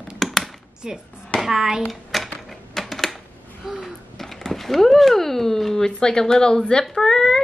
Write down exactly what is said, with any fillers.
Just tie. Ooh, it's like a little zipper.